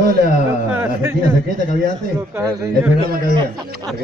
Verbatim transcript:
La secreta que había antes, el programa que había.